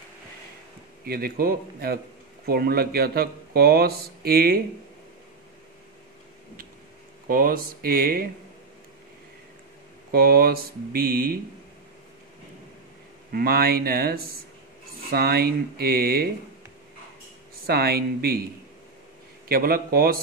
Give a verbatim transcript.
ये देखो फॉर्मूला क्या था, cos A cos A cos B minus sign A sine B. क्या बोला, कॉस